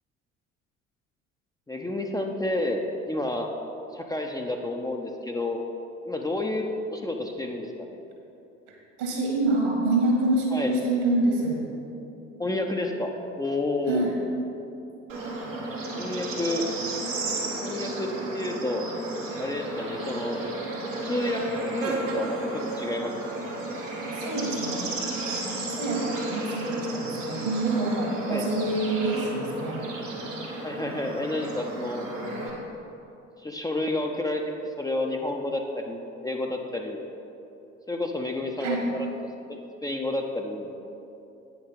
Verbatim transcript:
めぐみさんって、今、社会人だと思うんですけど、今どういうお仕事してるんですかね？私、今、翻訳の仕はい。事をしているんです。翻訳ですか？おー。はい。翻訳、翻訳っていうと、あれですかね、その、通訳するのとはまたちょっと違いますか？そうですね。通訳って言い方をしたんですけど、文字のはい。同じケースですね。はいはいはい。え、何かその、書書類が送られてきて、それを日本語だったり、英語だったり、それこそめぐみさんがはい。習ってたスペ、スペイン語だったり、